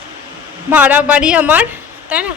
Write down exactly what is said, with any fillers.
ভাড়া বাড়ি আমার, তাই না?